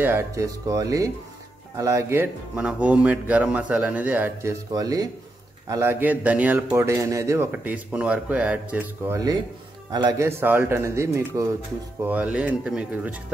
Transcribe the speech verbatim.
Add చేసుకోవాలి. అలాగే మన హోమ్ మేడ్ గరం మసాలా అనేది యాడ్ చేసుకోవాలి. అలాగే ధనియాల పొడి అనేది ఒక టీ స్పూన్ వరకు యాడ్ చేసుకోవాలి. అలాగే సాల్ట్ అనేది మీకు చూసుకోవాలి, అంటే మీకు రుచికి